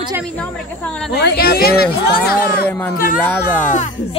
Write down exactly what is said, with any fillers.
Escuché mi nombre que estaban hablando de ella. Está remandilada.